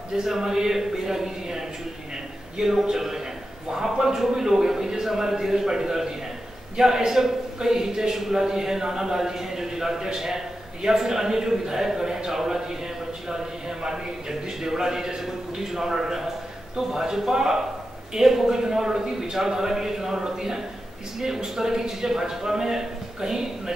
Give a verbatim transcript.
जैसे हमारे ये बैरागी जी हैं, अंशुल जी हैं, ये लोग चल रहे हैं, वहाँ पर जो भी लोग हैं भाई, जैसे हमारे धीरज पाटीदार जी हैं, या ऐसे कई हितेश शुक्ला जी हैं, नाना लाल जी हैं जो जिलाध्यक्ष हैं, या फिर अन्य जो विधायक गणेश चावला जी हैं, बंशीलाल जी हैं, माननीय जगदीश देवड़ा जी जैसे कोई खुद ही चुनाव लड़ रहे हो, तो भाजपा एक होकर चुनाव लड़ती, विचारधारा के लिए चुनाव लड़ती है, इसलिए उस तरह की चीजें भाजपा में कहीं